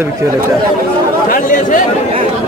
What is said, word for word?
বিক্রি হলো এটা